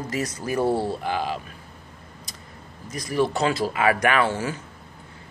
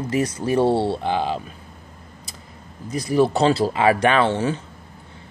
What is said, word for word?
these little um, these little control are down,